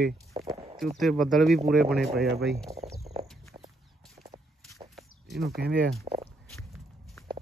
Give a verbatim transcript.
ਤੇ ਉੱਤੇ ਬੱਦਲ ਵੀ ਪੂਰੇ ਬਣੇ ਪਏ ਆ ਬਾਈ। ਇਹਨੂੰ ਕਹਿੰਦੇ ਆ